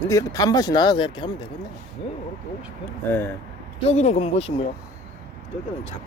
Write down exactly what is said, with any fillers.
근데 이렇게 반반씩 나눠서 이렇게 하면 되겠네. 네, 이렇게 오십 평. 예. 여기는 그럼 무엇이 뭐야? 여기는 잡